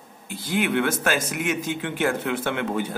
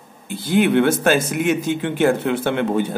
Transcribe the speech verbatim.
ये व्यवस्था इसलिए थी क्योंकि अर्थव्यवस्था में बहुत